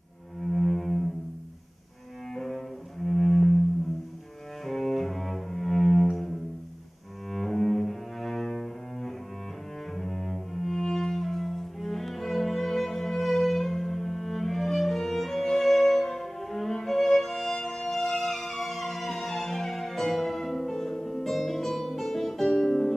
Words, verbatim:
(no speech)